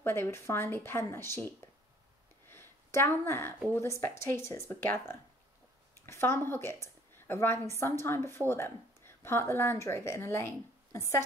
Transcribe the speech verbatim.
where they would finally pen their sheep. Down there all the spectators would gather. Farmer Hoggett, arriving some time before them, parked the Land Rover in a lane and set